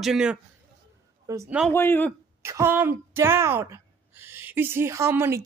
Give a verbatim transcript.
Junior, there's no way to calm down. You see how many